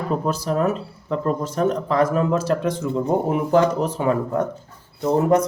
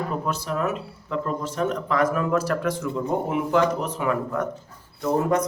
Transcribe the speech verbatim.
Proportional বা proportion পাঁচ নম্বর chapter শুরু করব অনুপাত ও সমানুপাত। তো অনুপাত